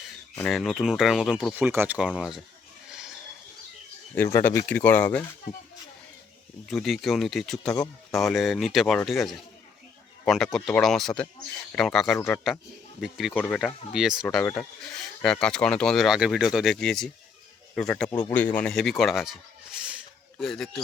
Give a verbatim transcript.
মানে নতুন রুটারের মতন পুরো ফুল কাজ করানো আছে। এই রুটারটা বিক্রি করা হবে, যদি কেউ নিতে ইচ্ছুক থাকো তাহলে নিতে পারো, ঠিক আছে, কন্ট্যাক্ট করতে পারো আমার সাথে। এটা আমার কাকার রুটারটা বিক্রি করবে, এটা বিএস রোটাভেটার। এটা কাজ করানো তোমাদের আগের ভিডিওতে দেখিয়েছি। রুটারটা পুরোপুরি মানে হেভি করা আছে, দেখতে